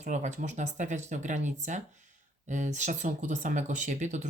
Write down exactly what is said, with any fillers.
kontrolować. Można stawiać tę granicę z szacunku do samego siebie, do drugiego.